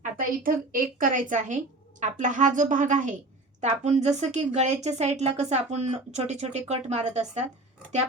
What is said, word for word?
आता इथं एक करायचं आहे. आपला हा जो भाग आहे तर आपण जसं की गळ्याच्या साईडला कसं आपण छोटे छोटे कट मारत असतात त्या